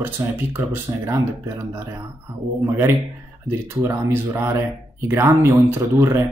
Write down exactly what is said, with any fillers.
porzione piccola, porzione grande, per andare a, a o magari addirittura a misurare i grammi o introdurre